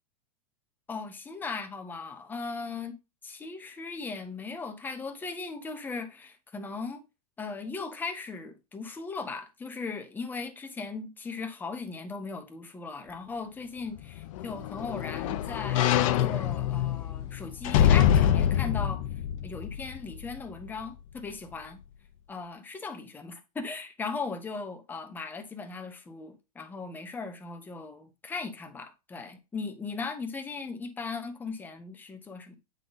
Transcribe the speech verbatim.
哦，新的爱好嘛，嗯，其实也没有太多。最近就是可能呃又开始读书了吧，就是因为之前其实好几年都没有读书了，然后最近就很偶然在一个呃手机 app 上面看到有一篇李娟的文章，特别喜欢，呃，是叫李娟吧？然后我就呃买了几本他的书，然后没事儿的时候就看一看吧。对你，你呢？你最近一般空闲是做什么？